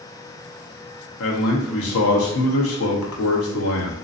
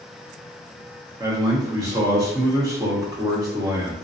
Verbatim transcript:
At length we saw a smoother slope towards the land.